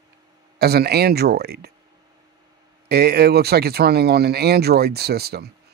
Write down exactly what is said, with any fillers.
as an Android. It, it looks like it's running on an Android system.